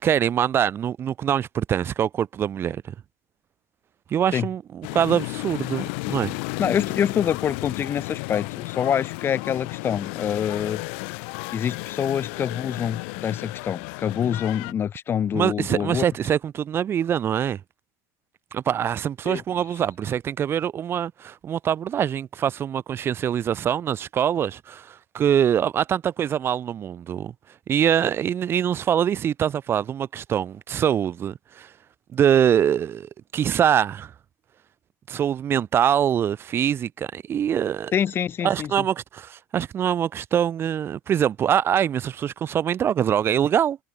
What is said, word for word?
querem mandar no, no que não lhes pertence, que é o corpo da mulher. Eu acho um, um bocado absurdo, não é? Não, eu, eu estou de acordo contigo nesse aspecto. Só acho que é aquela questão. Uh, Existem pessoas que abusam dessa questão. Que abusam na questão do... Mas isso, do mas é, isso é como tudo na vida, não é? Opa, há sempre pessoas que vão abusar. Por isso é que tem que haver uma, uma outra abordagem. Que faça uma consciencialização nas escolas. Que há tanta coisa mal no mundo. E, uh, e, e não se fala disso. E estás a falar de uma questão de saúde... de, quiçá, de saúde mental, física, e uh, sim, sim, sim, acho, sim, que não sim. É uma, acho que não é uma questão, uh, por exemplo, há, há imensas pessoas que consomem droga, droga é ilegal,